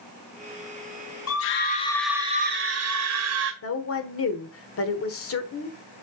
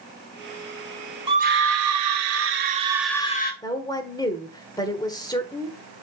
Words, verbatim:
No one knew, but it was certain